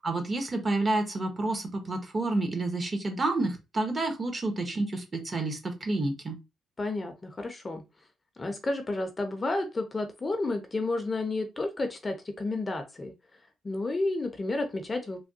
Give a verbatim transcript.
А вот если появляются вопросы по платформе или защите данных, тогда их лучше уточнить у специалистов клиники. Понятно, хорошо. А скажи, пожалуйста, а бывают э, платформы, где можно не только читать рекомендации, но и, например, отмечать